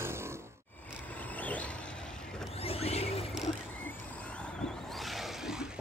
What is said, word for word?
(no speech)